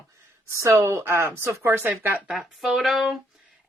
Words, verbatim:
So, um, so of course I've got that photo,